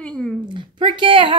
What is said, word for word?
Por que,